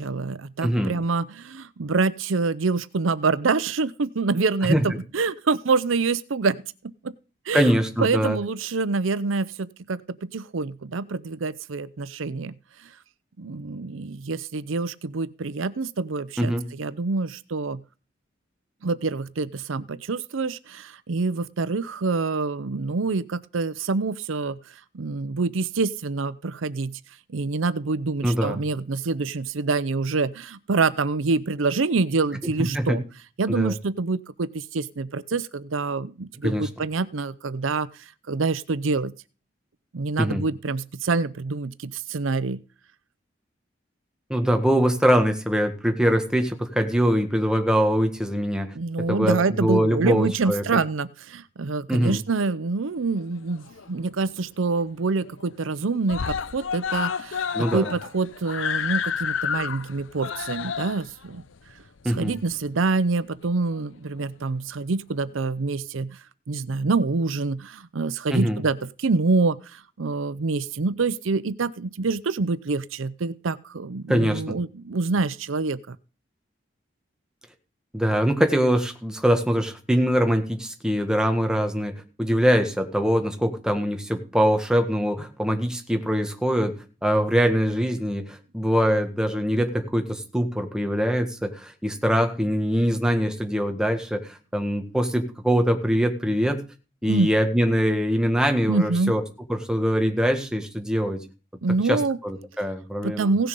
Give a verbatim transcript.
А так Мгм. прямо брать, э, девушку на абордаж, наверное, это б можно её испугать. Конечно, Поэтому да. лучше, наверное, всё-таки как-то потихоньку, да, продвигать свои отношения. М, и если девушке будет приятно с тобой общаться, Мгм. я думаю, что, во-первых, ты это сам почувствуешь, и, во-вторых, э, ну, и как-то само всё, м, будет естественно проходить. И не надо будет думать, Ну что да. мне вот на следующем свидании уже пора там ей предложение делать или что. Я думаю, Да. что это будет какой-то естественный процесс, когда тебе будет Конечно. понятно, когда когда и что делать. Не надо Мгм. будет прям специально придумывать какие-то сценарии. Ну да, было бы странно, если бы я при первой встрече подходил и предлагал выйти за меня. Это Ну бы да, это было отпугивало более любого бы чем человека. странно. Э, Мгм. конечно, ну, м, мне кажется, что более какой-то разумный подход- это Ну такой да. подход, э, ну, какими-то маленькими порциями, да. С сходить Мгм. на свидание, потом, например, там сходить куда-то вместе, не знаю, на ужин, э, сходить Мгм. куда-то в кино, э, вместе. Ну, то есть, и и так тебе же тоже будет легче. Ты так, Конечно. у узнаешь человека. Да, ну, хотя ш когда смотришь фильмы романтические, драмы разные, удивляешься от того, насколько там у них всё по-волшебному, по-магически происходит. А в реальной жизни бывает даже нередко какой-то ступор появляется, и страх, и не незнание, что делать дальше. Там после какого-то "привет, привет" М. и обмены именами уже Мгм. всё, ступор, что говорить дальше и что делать. Вот так часто Ну, тоже такая проблема. потому